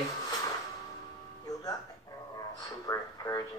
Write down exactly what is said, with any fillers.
Super encouraging.